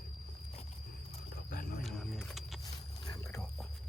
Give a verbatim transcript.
ดอกกันน้อยงามเนี่ยงามกระดอก